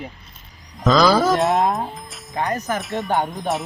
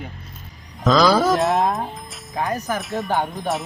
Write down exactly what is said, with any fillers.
काय सारखं दारू दारू